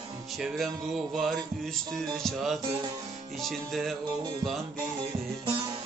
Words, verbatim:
Çevrem duvar üstü çatı, içinde oğlan biri.